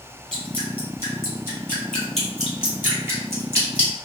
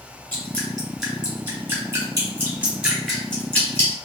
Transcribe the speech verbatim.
(no speech)